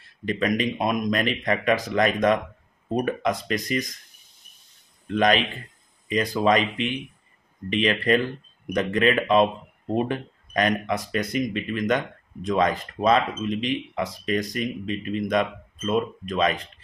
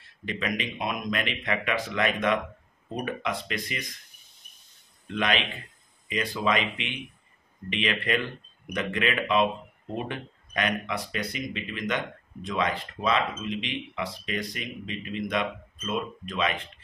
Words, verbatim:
depending on many factors like the wood species like S Y P, D F L, the grade of wood and a spacing between the joist. What will be a spacing between the floor joist?